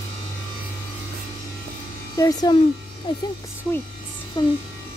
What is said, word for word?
There's some, I think, sweets from